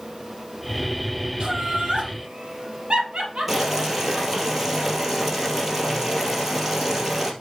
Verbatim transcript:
(no speech)